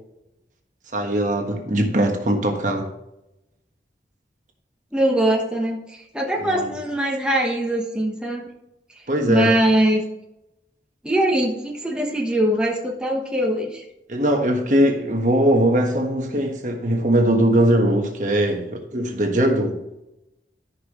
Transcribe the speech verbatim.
saía lá de perto quando tocava. Não gosta, né? Eu até gosto Não. dos mais raiz, assim, sabe? Pois é. Mas. E aí, o que que você decidiu? Vai escutar o que hoje? Não, eu fiquei. Vou, vou ver essa música aí que você me recomendou do Guns N' Roses, que é To The Jungle.